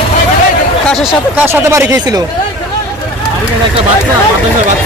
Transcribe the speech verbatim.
কার সাথে কার সাথে বাড়ি খেয়েছিল?